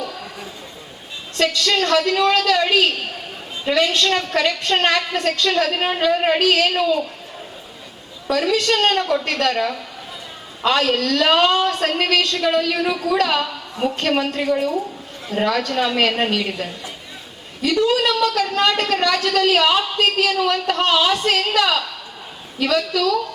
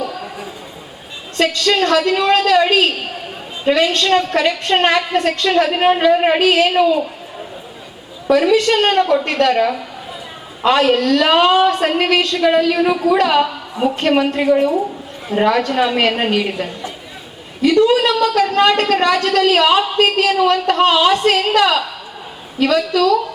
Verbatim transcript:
Section ಹದಿನೇಳದ ಅಡಿ prevention of corruption act ನ section ಹದಿನೇಳರ ಅಡಿ ಏನು ಪರ್ಮಿಷನ್ ಅನ್ನು ಕೊಟ್ಟಿದ್ದಾರ ಆ ಎಲ್ಲಾ ಸನ್ನಿವೇಶಗಳಲ್ಲಿಯೂ ಕೂಡ ಮುಖ್ಯಮಂತ್ರಿಗಳು ರಾಜೀನಾಮೆಯನ್ನ ನೀಡಿದ್ದಾರೆ. ಇದು ನಮ್ಮ ಕರ್ನಾಟಕ ರಾಜ್ಯದಲ್ಲಿ ಆಗ್ತಿದೆ ಅನ್ನುವಂತಹ ಆಸೆಯಿಂದ ಇವತ್ತು